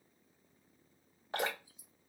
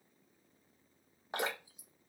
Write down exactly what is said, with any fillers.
(no speech)